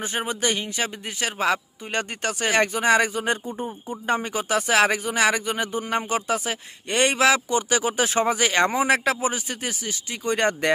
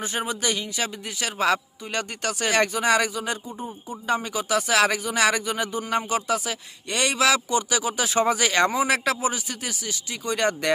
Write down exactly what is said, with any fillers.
মানুষের মধ্যে হিংসা বিদ্বেষের ভাব তুলে দিতেছে, একজনে আরেকজনের কুটু কুটনামি করতেছে, আরেকজনে আরেকজনের দুর্নাম করতেছে। এই ভাব করতে করতে সমাজে এমন একটা পরিস্থিতির সৃষ্টি কইরা দেয়